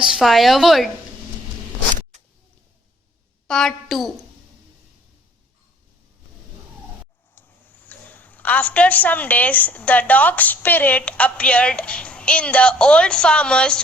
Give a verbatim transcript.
Firewood. Part two. After some days, the dog spirit appeared in the old farmer's